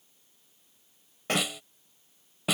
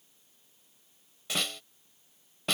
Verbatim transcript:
(no speech)